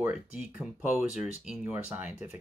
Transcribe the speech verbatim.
for decomposers in your scientific